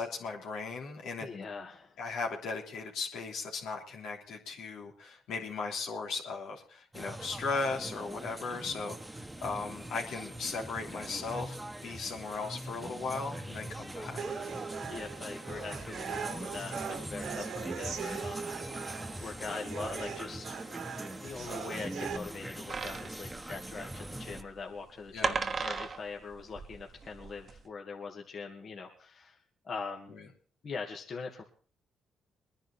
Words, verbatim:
lets my brain and it Yeah. I have a dedicated space that's not connected to maybe my source of, you know, stress or whatever. So um, I can separate myself, be somewhere else for a little while, and then come back. Yep, I agree. I feel that like very heavily there. Um, work out, I love like just the only way I get motivated to work out is like that drive to the gym or that walk to the gym. Yeah. Or if I ever was lucky enough to kind of live where there was a gym, you know, um, Right. yeah, just doing it for